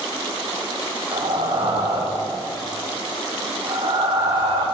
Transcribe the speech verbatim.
(no speech)